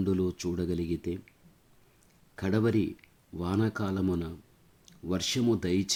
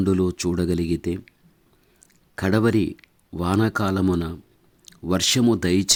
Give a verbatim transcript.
అందులో చూడగలిగితే కడవరి వానాకాలమున వర్షము దయచే